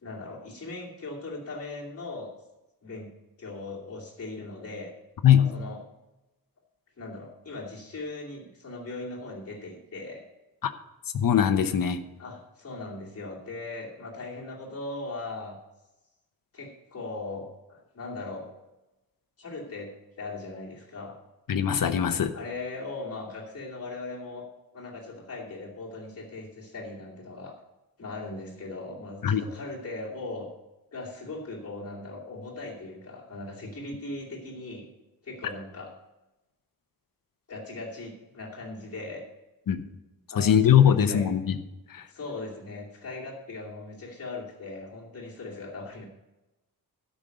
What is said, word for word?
なんだろう、医師免許を取るための勉強をしているので、まあ、はい。その、なんだろう、今実習にその病院の方に出ていて、あ、そうなんですね。あ、そうなんですよ。で、まあ大変なことは、結構、なんだろう、カルテってあるじゃないですか。あります、あります。あれを、まあ学生の我々も、まあなんかちょっと書いてレポートにして提出したりなんてのが、まああるんですけど、まあちょっとはい。カルテを、がすごくこう、なんだろう、重たいというか、まあなんかセキュリティ的に結構なんかガチガチな感じで、うん。個あの、人情報ですもん使い、ね。そうですね、使い勝手がもうめちゃくちゃ悪くて、本当にストレスが溜まるよ